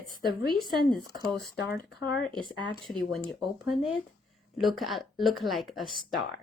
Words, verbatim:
The reason it's called star card is actually when you open it, look at look like a star.